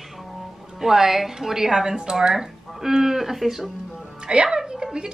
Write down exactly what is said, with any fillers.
Why? What do you have in store? Mm, a facial. Yeah, you could, we could